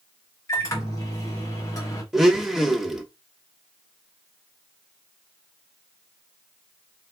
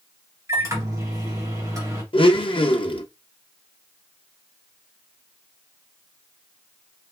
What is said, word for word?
Mm.